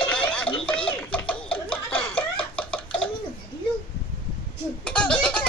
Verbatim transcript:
Ini nak dulu. Jom.